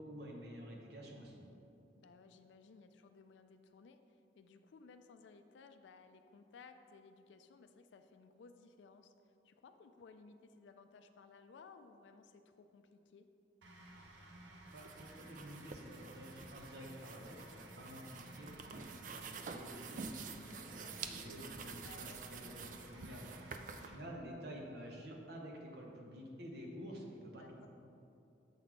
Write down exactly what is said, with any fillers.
moyens efficaces sur Insta. Bah, ouais, j'imagine, il y a toujours des moyens détournés. Mais du coup, même sans héritage, bah, les contacts et l'éducation, bah, c'est vrai que ça fait une grosse différence. Tu crois qu'on pourrait limiter ces avantages par la loi ou vraiment c'est trop compliqué? Bah, pour les limiter, c'est pour limiter par direct par la loi, c'est pas vraiment compliqué. Là, l'État, il peut agir avec l'école publique et des bourses, il ne peut pas tout.